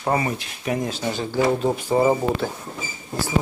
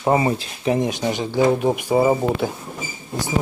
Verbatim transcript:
помыть, конечно же, для удобства работы.